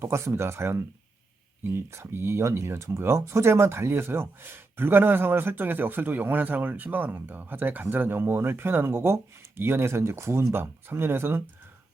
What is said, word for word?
똑같습니다. 사 년, 이 년, 일 년 전부요. 소재만 달리해서요. 불가능한 상황을 설정해서 역설적으로 영원한 사랑을 희망하는 겁니다. 화자의 간절한 염원을 표현하는 거고, 이 년에서 이제 구운 밤, 삼 년에서는